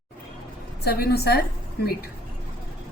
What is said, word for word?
चवीनुसार मीठ.